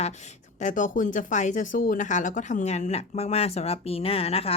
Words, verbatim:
แต่ตัวคุณจะไฟท์จะสู้นะคะแล้วก็ทำงานหนักมากๆสำหรับปีหน้านะคะ